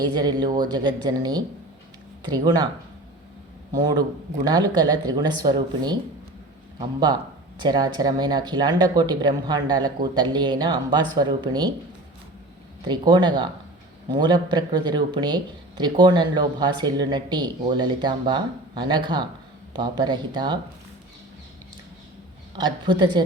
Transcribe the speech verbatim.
ఏజరిల్లు ఓ జగజ్జనని త్రిగుణ మూడు గుణాలు కల త్రిగుణ స్వరూపిణి అంబ, చరాచరమైన అఖిలాండ కోటి బ్రహ్మాండాలకు తల్లి అయిన అంబాస్వరూపిణి, త్రికోణగా మూల ప్రకృతి రూపిణి త్రికోణంలో భాసిల్లునట్టి ఓ లలితాంబ అనఘ పాపరహిత అద్భుత